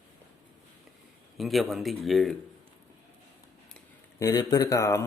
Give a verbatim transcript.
இங்கே வந்து ஏழு. நிறைய பேருக்கு அம்